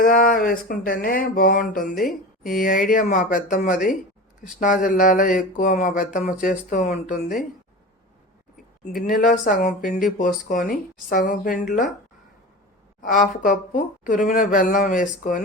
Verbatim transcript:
వేసుకుంటేనే బాగుంటుంది. ఈ ఐడియా మా పెద్దమ్మది. కృష్ణా జిల్లాలో ఎక్కువ మా పెద్దమ్మ చేస్తూ ఉంటుంది. గిన్నెలో సగం పిండి పోసుకొని సగం పిండిలో హాఫ్ కప్పు తురిమిన బెల్లం వేసుకొని